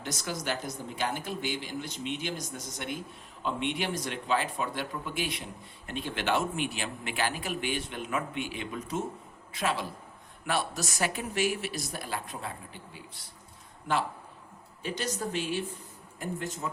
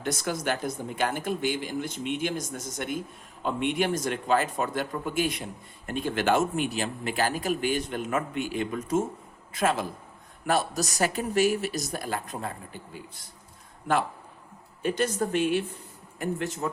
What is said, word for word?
discussed, that is the mechanical wave in which medium is necessary or medium is required for their propagation. यानी कि without medium, mechanical waves will not be able to travel. Now, the second wave is the electromagnetic waves. Now, it is the wave in which what